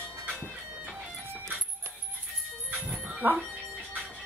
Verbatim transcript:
Đó.